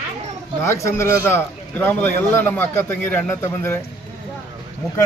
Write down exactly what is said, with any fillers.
ನಾಗಸಂದ್ರದ ಗ್ರಾಮದ ಎಲ್ಲ ನಮ್ಮ ಅಕ್ಕ ತಂಗಿರಿ, ಅಣ್ಣ ತಮ್ಮಂದಿರೆ, ಮುಖಂಡ